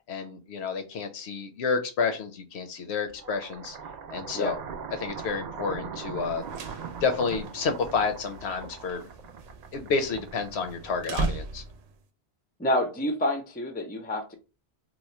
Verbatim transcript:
and, you know, they can't see your expressions, you can't see their expressions, and Yeah. so I think it's very important to, uh, definitely simplify it sometimes for it basically depends on your target audience. Now, do you find too that you have to